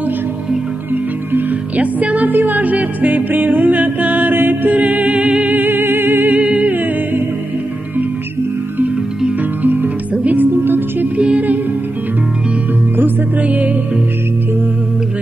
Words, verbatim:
Ea seama fiua jertfei prin lumea care trec. Să înveți din tot ce piere, cum să trăiești în